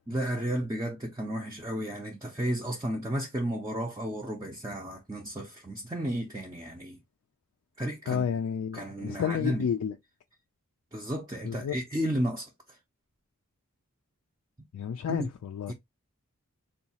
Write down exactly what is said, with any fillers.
لا، الريال بجد كان وحش قوي يعني. انت فايز اصلا، انت ماسك المباراة في اول ربع ساعة اتنين صفر، مستني ايه تاني يعني؟ فريق اه كان يعني كان مستني ايه عالمي. يجيلك. بالظبط. انت بالظبط. ايه إيه اللي ناقصك؟ يعني مش عارف والله.